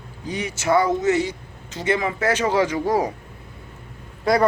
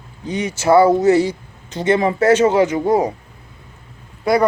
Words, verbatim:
이 좌우에 이 두 개만 빼셔가지고 빼가